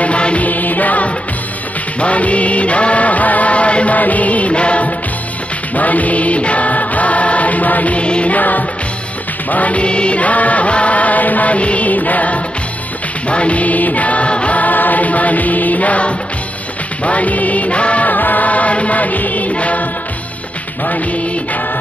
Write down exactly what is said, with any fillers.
Manila, Manila, hi Manila, Manila, hi Manila, Manila, hi Manila, Manila, hi Manila, Manila, hi Manila, Manila.